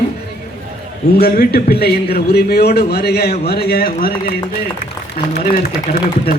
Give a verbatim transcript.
உங்கள் வீட்டு பிள்ளை என்கிற உரிமையோடு வருக வருக வருக என்று நான் வரவேற்க கடமைப்பட்டது.